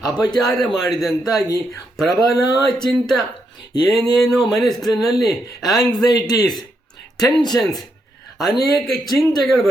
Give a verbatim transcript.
ಅಪಚಾರ ಮಾಡಿದಂತಾಗಿ ಪ್ರಬಲಾಚಿಂತ ಏನೇನೋ ಮನಸ್ಸಿನಲ್ಲಿ ಆಂಗ್ಸೈಟೀಸ್, ಟೆನ್ಷನ್ಸ್, ಅನೇಕ ಚಿಂತೆಗಳು